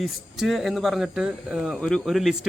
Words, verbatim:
list എന്ന് പറഞ്ഞിട്ട് ഒരു ഒരു ലിസ്റ്റ്